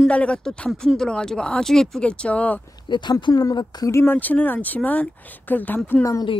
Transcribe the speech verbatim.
달래가 또 단풍 들어가지고 아주 예쁘겠죠. 단풍나무가 그리 많지는 않지만 그래도 단풍나무도